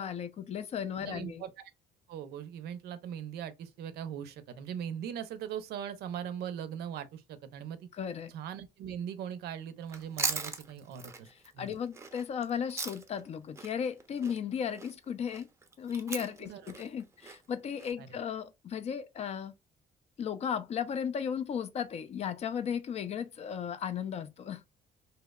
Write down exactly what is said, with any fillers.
आले, कुठले सणवार तर आले. इम्पोर्टंट हो, हो. इव्हेंटला तर मेहंदी आर्टिस्टशिवाय काय होऊच शकत नाही. म्हणजे मेहंदी नसेल तर तो सण, समारंभ, लग्न वाटूच शकत नाही आणि मग ती खरंय. छान अशी मेहंदी कोणी काढली तर म्हणजे मजा त्याची काही औरच असते. आणि बरोबर. मग तेच आम्हाला शोधतात लोकं, की "अरे, ते मेहंदी आर्टिस्ट कुठे आहे? मेहंदी आर्टिस्ट बरोबर. कुठे आहे?" मग ते एक अरे! अ, म्हणजे अ, लोकं आपल्यापर्यंत येऊन पोहोचतात आहे, याच्यामध्ये एक वेगळाच अ, आनंद असतो.